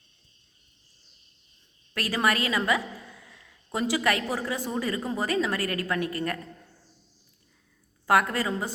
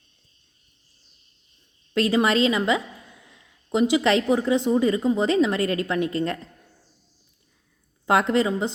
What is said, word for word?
இப்போ இது மாதிரியே நம்ம கொஞ்சம் கை பொறுக்கிற சூடு இருக்கும்போதே இந்த மாதிரி ரெடி பண்ணிக்கோங்க. பார்க்கவே ரொம்ப